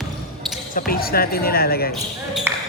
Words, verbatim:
sa page natin nilalagay.